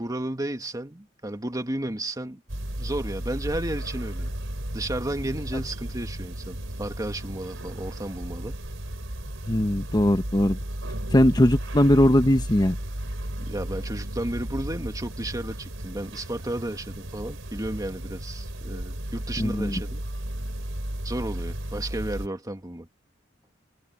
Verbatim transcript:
buralı değilsen, hani burada büyümemişsen zor ya. Bence her yer için öyle. Dışarıdan gelince sıkıntı yaşıyor insan. Arkadaş bulmada falan, ortam bulmada. Hmm, doğru doğru. Sen çocukluktan beri orada değilsin yani. Ya ben çocuktan beri buradayım da çok dışarıda çıktım. Ben Isparta'da da yaşadım falan. Biliyorum yani biraz. E, yurt dışında da Hmm. yaşadım. Zor oluyor. Başka bir yerde ortam bulmak.